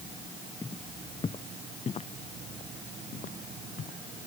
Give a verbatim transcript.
(no speech)